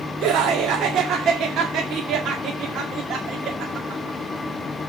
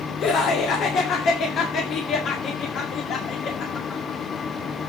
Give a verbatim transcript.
(no speech)